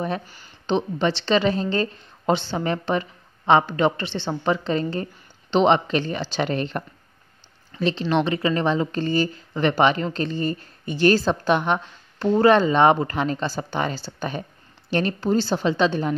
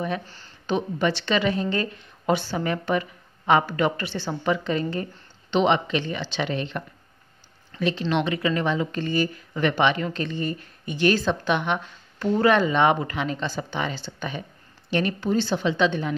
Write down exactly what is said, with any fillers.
है तो बचकर रहेंगे और समय पर आप डॉक्टर से संपर्क करेंगे तो आपके लिए अच्छा रहेगा। लेकिन नौकरी करने वालों के लिए, व्यापारियों के लिए ये सप्ताह पूरा लाभ उठाने का सप्ताह रह सकता है, यानी पूरी सफलता दिलाने